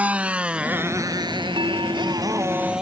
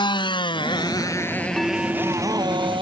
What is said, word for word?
(no speech)